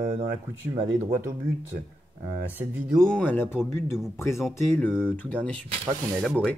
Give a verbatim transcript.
Dans la coutume, aller droit au but. Euh, cette vidéo, elle a pour but de vous présenter le tout dernier substrat qu'on a élaboré.